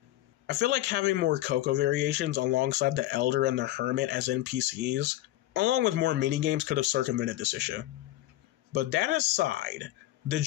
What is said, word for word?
I feel like having more Coco variations alongside the Elder and the Hermit as N P Cs, along with more minigames, could have circumvented this issue. But that aside, the